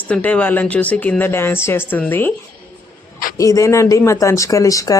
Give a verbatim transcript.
చేస్తుంటే వాళ్ళని చూసి కింద డ్యాన్స్ చేస్తుంది. ఇదేనండి మా తంచిక లిషిక